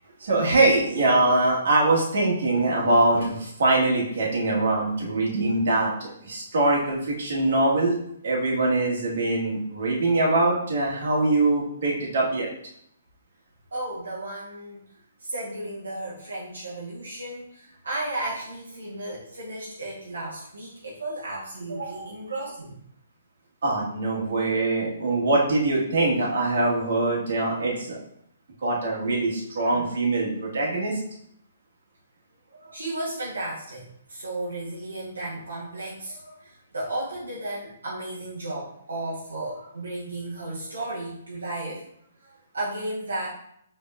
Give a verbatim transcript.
So, hey, yeah, I was thinking about finally getting around to reading that historical fiction novel everyone has been raving about. Uh, how you picked it up yet? Oh, the one set during the French Revolution. I actually fin- finished it last week. It was absolutely engrossing. Ah, no way. What did you think? I have heard uh, it's got a really strong female protagonist. She was fantastic, so resilient and complex. The author did an amazing job of uh, bringing her story to life against that